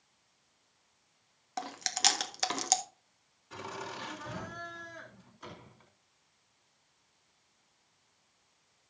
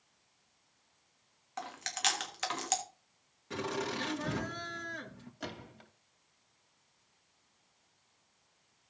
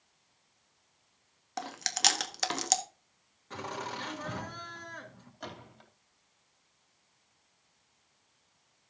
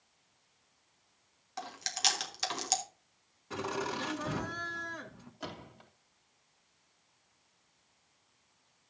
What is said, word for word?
(no speech)